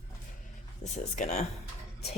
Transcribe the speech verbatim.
This is gonna